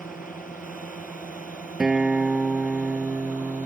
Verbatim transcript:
(no speech)